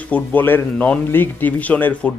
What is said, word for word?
ফুটবলের নন লিগ ডিভিশনের ফুটবল